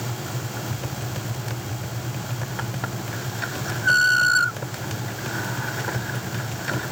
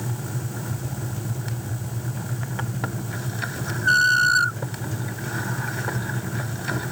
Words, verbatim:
(no speech)